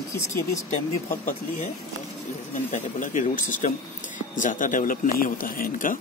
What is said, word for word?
इसकी अभी स्टेम भी बहुत पतली है। मैंने पहले बोला कि रूट सिस्टम ज़्यादा डेवलप नहीं होता है इनका।